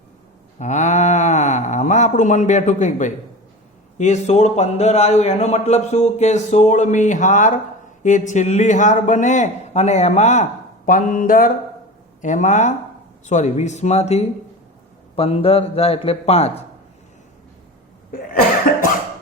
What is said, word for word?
હા, આમાં આપણું મન બેઠું કંઈક ભાઈ. એ સોળ પંદર આવ્યું એનો મતલબ શું કે સોળમી હાર એ છેલ્લી હાર બને અને એમાં પંદર એમાં સોરી વીસમાંથી પંદર જાય એટલે પાંચ